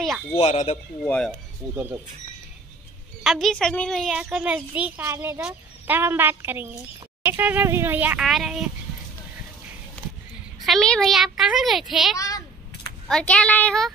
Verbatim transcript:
वो आ रहा, देखो वो आया उधर देखो। अभी समीर भैया को नजदीक आने दो तब हम बात करेंगे। देखो समीर भैया आ रहे हैं। समीर भैया आप कहाँ गए थे और क्या लाए हो?